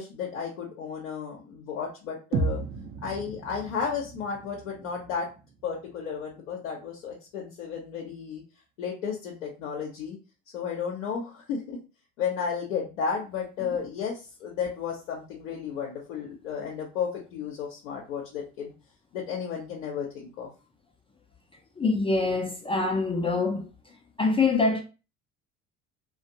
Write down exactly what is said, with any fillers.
that I could own a watch, but uh, I I have a smartwatch, but not that particular one because that was so expensive and very latest in technology. So I don't know when I'll get that, but uh, yes, that was something really wonderful uh, and a perfect use of smartwatch that can that anyone can never think of. Yes, and uh, I feel that